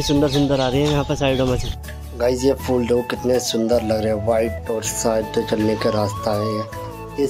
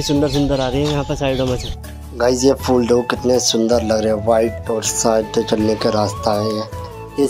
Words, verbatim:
सुंदर सुंदर आ रही है यहाँ पर साइडों में से। गाइस ये फूल देखो कितने सुंदर लग रहे हैं, वाइट और साइड से चलने का रास्ता है ये। ये